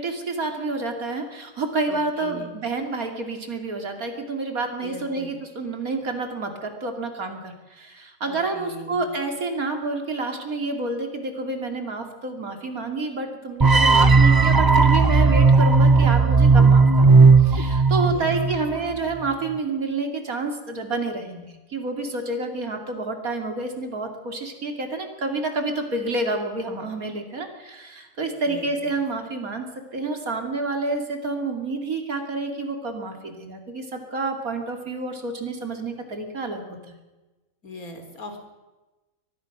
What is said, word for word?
Relatives के साथ भी हो जाता है और कई बार तो ओके। बहन-भाई के बीच में भी हो जाता है कि तू मेरी बात नहीं यस, सुनेगी यस। तो सुन नहीं करना तो मत कर, तू अपना काम कर। अगर हम ओके। उसको ऐसे ना बोल के लास्ट में ये बोल दें कि देखो भई मैंने माफ़ तो माफ़ी माँगी बट तुमने मुझे माफ़ नहीं किया बट फिर भी मैं वेट करूँगा कि आप मुझे कब माफ़ करोगे। तो होता है कि हमें जो है माफ़ी मिल मिलने के चांस र बने रहेंगे कि वो भी सोचेगा कि हाँ, तो बहुत टाइम हो गया, इसने बहुत कोशिश की है, कहते हैं ना कभी ना कभी तो पिघलेगा वो भी हम हमें लेकर। तो इस तरीके से यस। हम माफ़ी माँग सकते हैं और सामने वाले से तो हम उम्मीद ही क्या करें कि वो कब माफ़ी देगा क्योंकि सबका पॉइंट ऑफ व्यू और सोचने समझने का तरीका अलग होता है। यस।